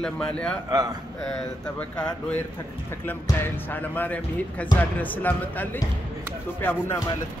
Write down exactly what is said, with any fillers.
ለማሊያ ተበቃ ሎየር ተክለም ካይል ሳለ ማርያም ይሄድ ከዛ ድረስ ስላመጣልኝ ኢትዮጵያ ቡና ማለት